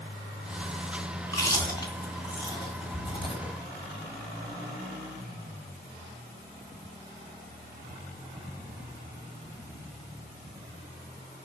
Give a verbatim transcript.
(no speech)